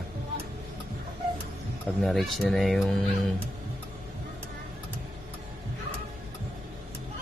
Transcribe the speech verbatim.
Pag na-reach na na yung